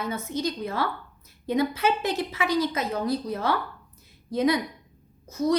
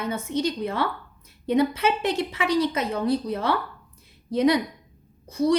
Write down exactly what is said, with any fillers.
마이너스 일이고요. 얘는 팔 빼기 팔이니까 영이고요. 얘는 구의